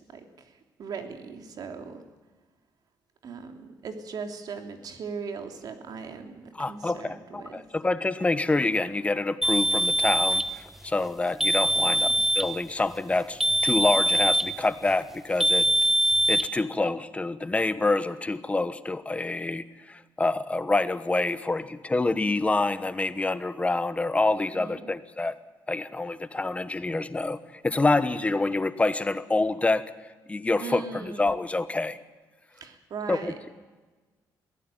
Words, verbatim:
like ready. So um, it's just uh, materials that I am ah, okay, okay. With. So, but just make sure again you get it approved from the town, so that you don't wind up building something that's too large and has to be cut back because it it's too close to the neighbors or too close to a uh, a right of way for a utility line that may be underground, or all these other things that, again, only the town engineers know. It's a lot easier when you're replacing an old deck. Your footprint mm. is always okay. Right. So